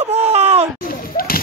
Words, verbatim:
Come on!